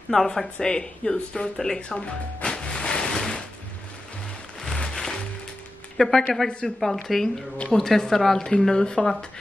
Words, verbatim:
när det faktiskt är ljust ute liksom. Jag packar faktiskt upp allting och testade allting nu för att